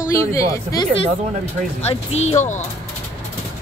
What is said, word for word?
Believe this. This is another one, that'd be crazy. A deal.